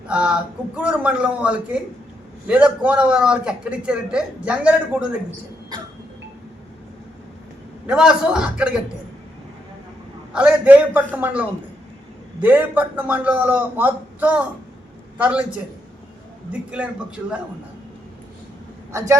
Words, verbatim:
కుక్కునూరు మండలం వాళ్ళకి లేదా కోనవరం వాళ్ళకి ఎక్కడ ఇచ్చారంటే జంగారెడ్డిగూడెం దగ్గర ఇచ్చారు. నివాసం అక్కడ కట్టారు. అలాగే దేవిపట్నం మండలం ఉంది. దేవిపట్నం మండలంలో మొత్తం తరలించారు. దిక్కులేని పక్షుల్లా ఉన్నారు. అంచేత